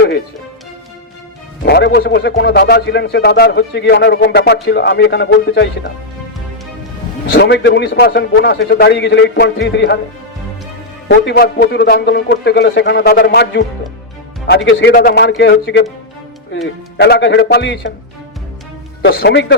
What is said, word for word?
হয়েছে। ঘরে বসে বসে কোনো দাদা ছিলেন, সে দাদার হচ্ছে গিয়ে অনেক রকম ব্যাপার ছিল, আমি এখানে বলতে চাইছি না। শ্রমিকদের উনিশ পার্সেন্ট বোনাস এসে দাঁড়িয়ে গেছিল এইট পয়েন্ট থ্রি থ্রি হারে। প্রতিবাদ প্রতিরোধ আন্দোলন করতে গেলে সেখানে দাদার মার জুটত। আজকে সেই দাদা মার খেয়ে হচ্ছে গিয়ে এলাকা ছেড়ে পালিয়েছেন। তো শ্রমিকদের